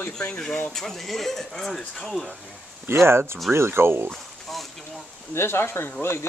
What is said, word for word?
Your fingers off. Oh, it's cold out here. Yeah, it's really cold. This ice cream is really good.